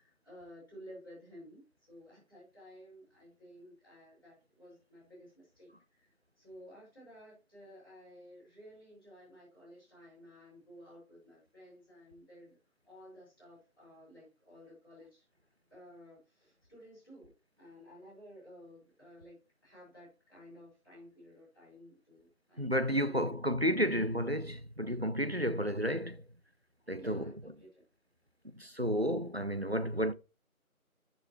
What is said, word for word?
uh, to live with him. So at that time, I think I, that was my biggest mistake. So after that, uh, I really enjoy my college time and go out with my friends and did all the stuff uh, like all the college uh, students do. And I never uh, uh, like have that kind of time period or time to have But you co- completed your college. But you completed your college, right? Like the. yeah, I completed. So I mean, what what